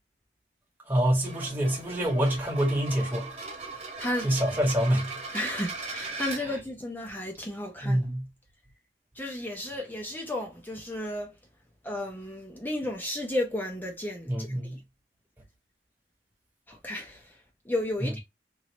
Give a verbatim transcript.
哦，西部世界，西部世界我只看过电影解说，他就小帅小美。但这个剧真的还挺好看的，嗯、就是也是也是一种就是嗯另一种世界观的建建立，嗯、好看，有有一点。嗯